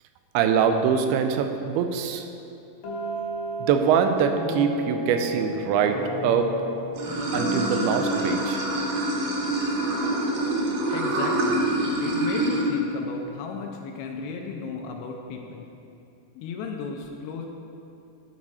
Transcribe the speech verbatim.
I love those kinds of books. The one that keep you guessing right up until the last page. Exactly. It made me think about how much we can really know about people, even those close